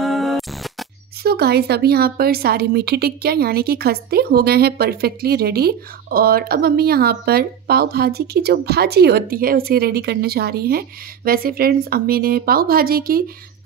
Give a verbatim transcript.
So guys अभी यहाँ पर सारी मीठी टिक्कियाँ यानी कि खस्ते हो गए हैं परफेक्टली रेडी। और अब मम्मी यहाँ पर पाव भाजी की जो भाजी होती है उसे रेडी करने जा रही हैं। वैसे फ्रेंड्स अम्मी ने पाव भाजी की